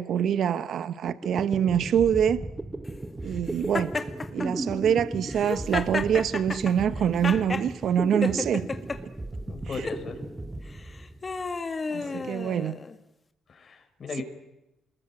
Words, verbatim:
recurrir a, a, a que alguien me ayude. Y bueno, y la sordera quizás la podría solucionar con algún audífono, no lo sé. Podría ser. Así que bueno. Mira sí. que